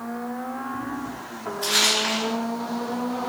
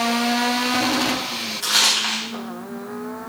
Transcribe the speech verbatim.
(no speech)